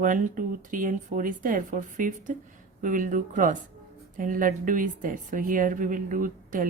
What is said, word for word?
one, two, three and four is there. For fifth we will do cross. Then laddu is there. So here we will do tel